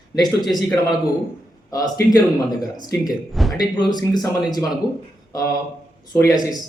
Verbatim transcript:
Next వచ్చేసి ఇక్కడ మనకు స్కిన్ కేర్ ఉంది మన దగ్గర. స్కిన్ కేర్ అంటే ఇప్పుడు స్కిన్కి సంబంధించి మనకు సోరియాసిస్,